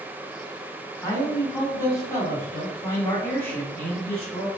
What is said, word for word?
Time helped us establish a kind partnership in this role.